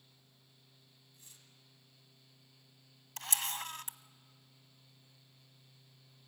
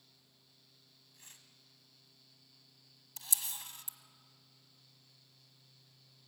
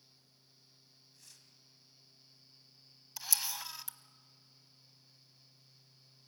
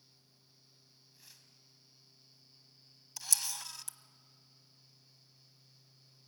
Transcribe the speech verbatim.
(no speech)